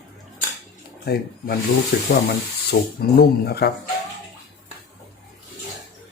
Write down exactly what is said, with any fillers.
ให้มันรู้สึกว่ามันสุกมันนุ่มนะครับ